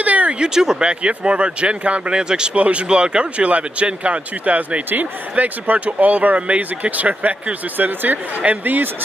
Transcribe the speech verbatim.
Hey there, YouTube. We're back again for more of our Gen Con Bonanza Explosion Blowout coverage. We're live at Gen Con two thousand eighteen. Thanks in part to all of our amazing Kickstarter backers who sent us here. And these